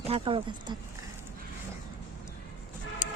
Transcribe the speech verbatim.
থাক আমার কাছে থাক।